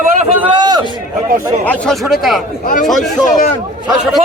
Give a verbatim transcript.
ছয়শো টাকা ছয়শো ছয়শো টাকা